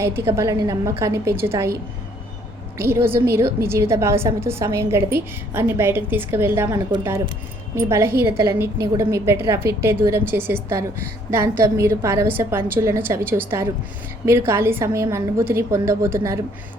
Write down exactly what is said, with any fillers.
నైతిక బలాన్ని, నమ్మకాన్ని పెంచుతాయి. ఈరోజు మీరు మీ జీవిత భాగస్వామితో సమయం గడిపి వారిని బయటకు తీసుకువెళ్దాం అనుకుంటారు. మీ బలహీనతలన్నింటినీ కూడా మీ బెటర్ ఫిట్టే దూరం చేసేస్తారు. దాంతో మీరు పారవశ పంచులను చవి చూస్తారు. మీరు ఖాళీ సమయం అనుభూతిని పొందబోతున్నారు.